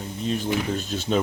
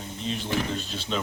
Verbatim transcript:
Usually there's just no